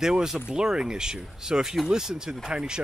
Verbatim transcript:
there was a blurring issue. So if you listen to the Tiny Chef